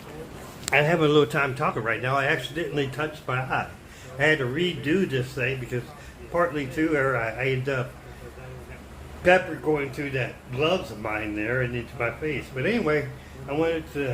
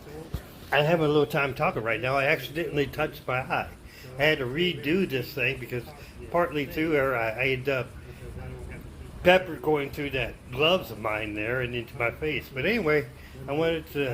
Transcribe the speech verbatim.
I'm having a little time talking right now. I accidentally touched my eye. I had to redo this thing because partly through there I, I ended up pepper going through that gloves of mine there and into my face. But anyway, I wanted to